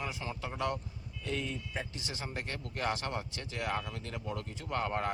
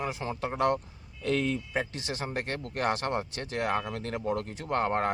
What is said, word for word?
সমর্থকরাও এই practice session দেখে বুকে আশা পাচ্ছে যে আগামী দিনে বড় কিছু বা আবার